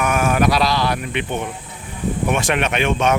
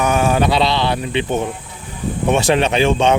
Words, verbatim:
uh, nakaraan before. Pumasal na kayo ba?